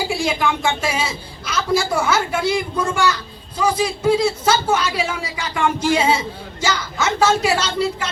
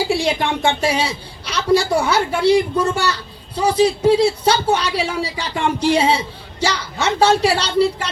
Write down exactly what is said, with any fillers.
के लिए काम करते हैं। आपने तो हर गरीब गुरबा शोषित पीड़ित सबको आगे लाने का काम किए हैं। क्या हर दल के राजनीति का